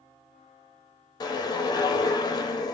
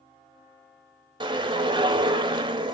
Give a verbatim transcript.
(no speech)